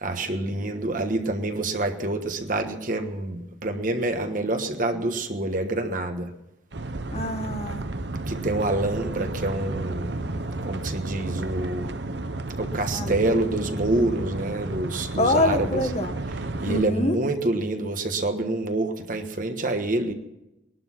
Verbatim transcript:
Acho lindo. Ali também você vai ter outra cidade que é, para mim, é a melhor cidade do sul, ali é Granada. Ah. Que tem o Alhambra, que é um, como se diz, o, o castelo dos mouros, né, dos, dos oh, árabes. E ele é muito lindo, você sobe num morro que está em frente a ele,